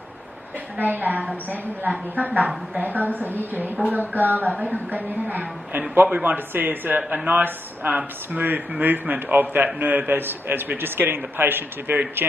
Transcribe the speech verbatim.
Ở đây là mình sẽ làm những phát động để coi sự di chuyển của gân cơ và cái thần kinh như thế nào. And what we want to see is a, a nice um, smooth movement of that nerve as as we're just getting the patient to very gently